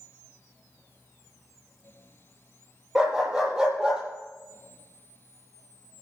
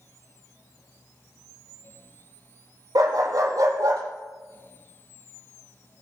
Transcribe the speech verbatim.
(no speech)